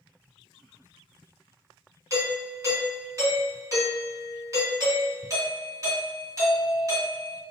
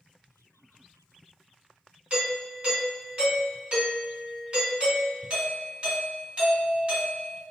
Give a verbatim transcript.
(no speech)